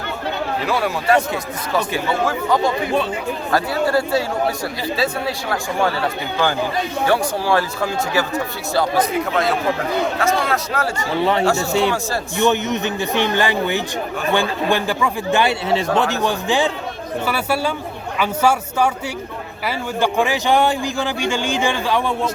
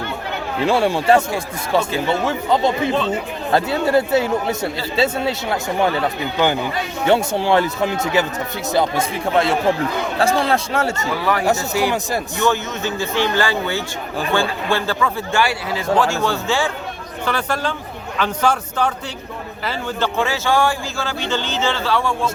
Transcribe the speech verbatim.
You know what I mean? That's what's disgusting. But with other people, at the end of the day, look, listen, if there's a nation like Somalia that's been burning, young Somalis coming together to fix it up and speak about your problems, that's not nationality. Wallahi, that's just same, common sense. You're using the same language. Uh-huh. When when the Prophet died and his body was there, Sallallahu Alaihi Wasallam, Ansar starting, and with the Quraysh, oh, we're going to be the leaders, our